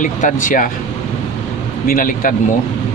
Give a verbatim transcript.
Baliktad siya, binaliktad mo,